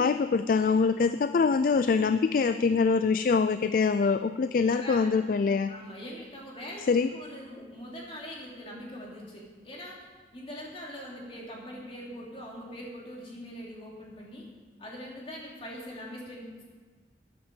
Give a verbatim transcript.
வாய்ப்பு குடுத்தாங்க. உங்களுக்கு அதுக்கப்புறம் வந்து ஒரு நம்பிக்கை அப்படிங்கிற ஒரு விஷயம் அவங்க கிட்ட அவங்க உங்களுக்கு எல்லாருக்கும் வந்திருக்கும் இல்லையா? சரி.